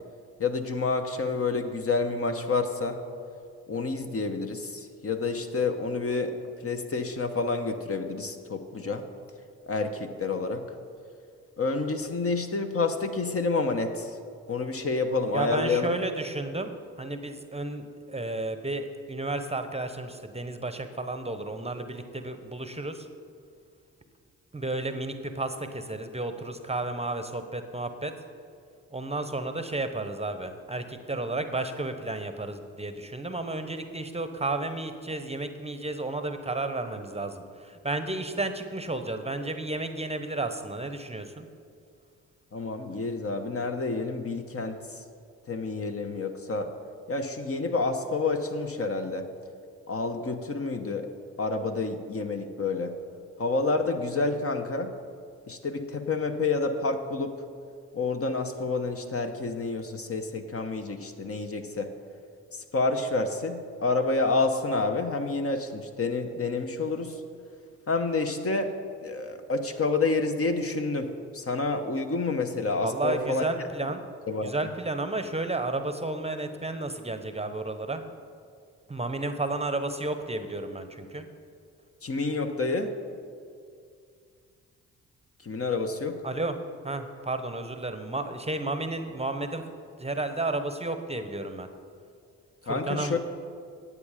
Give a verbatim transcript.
Ya da cuma akşamı böyle güzel bir maç varsa onu izleyebiliriz. Ya da işte onu bir PlayStation'a falan götürebiliriz topluca, erkekler olarak. Öncesinde işte bir pasta keselim ama net. Onu bir şey yapalım, Ya ben ayarlayalım. şöyle düşündüm. Hani biz ön e, bir üniversite arkadaşlarımız işte Deniz Başak falan da olur. Onlarla birlikte bir buluşuruz. Böyle minik bir pasta keseriz. Bir otururuz kahve mavi sohbet muhabbet. Ondan sonra da şey yaparız abi. Erkekler olarak başka bir plan yaparız diye düşündüm. Ama öncelikle işte o kahve mi içeceğiz, yemek mi yiyeceğiz ona da bir karar vermemiz lazım. Bence işten çıkmış olacağız. Bence bir yemek yenebilir aslında. Ne düşünüyorsun? Tamam, yeriz abi. Nerede yiyelim? Bilkent'te mi yiyelim yoksa... Ya şu yeni bir Aspava açılmış herhalde. Al götür müydü? Arabada yemelik böyle. Havalar da güzel kanka. İşte bir tepe mepe ya da park bulup oradan Aspava'dan işte herkes ne yiyorsa S S K mı yiyecek işte ne yiyecekse sipariş versin. Arabaya alsın abi. Hem yeni açılmış dene, denemiş oluruz. Hem de işte e, açık havada yeriz diye düşündüm. Sana uygun mu mesela? Aspava Vallahi falan güzel plan. yapar. Güzel plan ama şöyle arabası olmayan etmeyen nasıl gelecek abi oralara? Mami'nin falan arabası yok diye biliyorum ben çünkü. Kimin yok dayı? Kimin arabası yok? Alo. Ha pardon özür dilerim. Ma- şey Mami'nin Muhammed'in herhalde arabası yok diye biliyorum ben. Kanka Furkan'ın şöyle